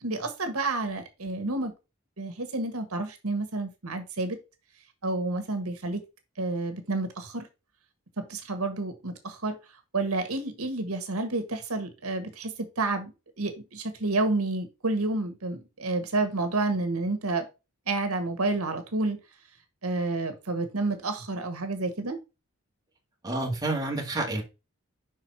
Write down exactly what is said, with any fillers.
بيأثّر بقى على آآ نومك بحيث إن أنت ما بتعرفش تنام مثلًا في ميعاد ثابت، أو مثلًا بيخلّيك آآ بتنام متأخّر، فبتصحى برضه متأخّر، والّا إيه ال إيه اللي بيحصل؟ هل بتحصل آآ بتحس بتعب ي بشكل يومي كل يوم ب آآ بسبب موضوع إن إن أنت قاعد على الموبايل على طول آآ فبتنام متأخّر أو حاجة زي كده؟ آه، فعلًا عندِك حق ي